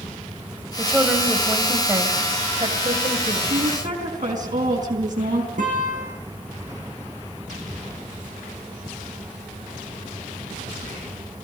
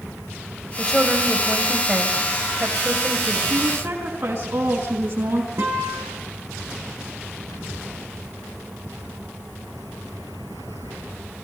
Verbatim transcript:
The children who want to say that so faithful, he will sacrifice all to his Lord.